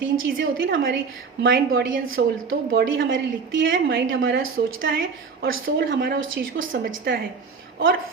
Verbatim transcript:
तीन चीज़ें होती हैं ना हमारी, माइंड, बॉडी एंड सोल। तो बॉडी हमारी लिखती है, माइंड हमारा सोचता है और सोल हमारा उस चीज़ को समझता है। और